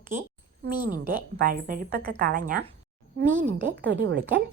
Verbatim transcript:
മീനിൻ്റെ വഴുവഴുപ്പൊക്കെ കളഞ്ഞ മീനിൻ്റെ തൊലി പൊളിക്കാൻ